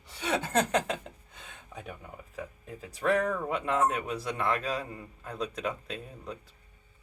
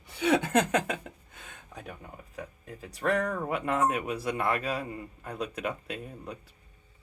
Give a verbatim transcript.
I don't know if that if it's rare or whatnot. It was a Naga, and I looked it up. They looked